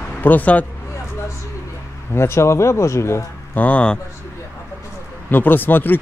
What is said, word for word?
Просто вы обложили. Сначала вы обложили? Да, а, обложили, а потом... Ну просто смотрю,